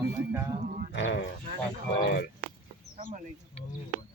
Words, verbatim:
Assalamualaikum. Ah,